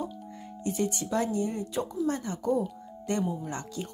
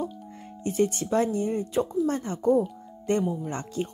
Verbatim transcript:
이제 집안일 조금만 하고 내 몸을 아끼고